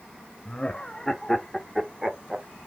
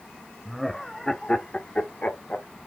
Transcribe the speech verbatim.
(no speech)